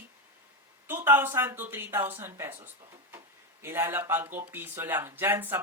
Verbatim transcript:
two thousand to three thousand pesos to. Ilalapag ko piso lang dyan sa